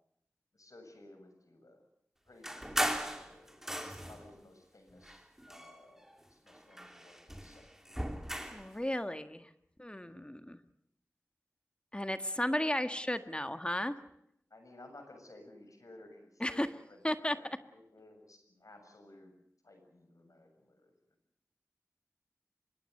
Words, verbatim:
associated with Cuba. Pretty probably the most famous. Uh, really? Hmm. And it's somebody I should know, huh? I mean, I'm not going to say who you should or who you should, but it is an absolute titan of American literature.